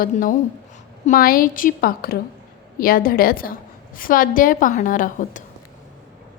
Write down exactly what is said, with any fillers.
नऊ मायेची पाखरं या धड्याचा स्वाध्याय पाहणार आहोत.